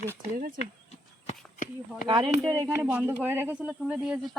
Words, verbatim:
দেখছো, দেখেছো কারেন্টের এখানে বন্ধ করে রেখেছিল, তুলে দিয়েছে।